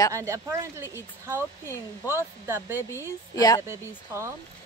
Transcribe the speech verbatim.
Yep. And apparently it's helping both the babies yeah. and the baby's home